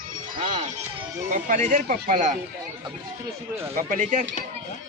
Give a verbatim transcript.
Papa liter, papa lah. Papa liter.